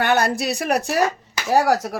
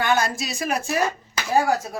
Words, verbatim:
நாலு அஞ்சு விசில் வச்சு வேக வச்சுக்கிறோம்.